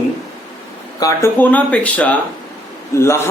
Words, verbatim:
काटकोनापेक्षा लहान